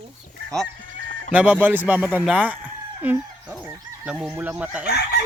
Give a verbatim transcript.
Ha? Nababalis ba matanda? Hmm. Oo, namumulang mata eh.